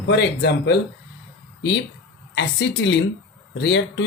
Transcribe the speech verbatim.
For example, if acetylene react to